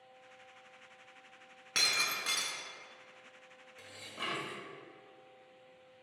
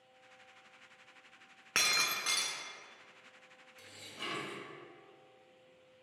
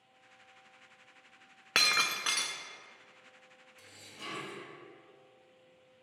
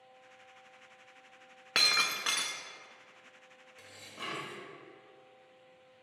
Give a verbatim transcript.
(no speech)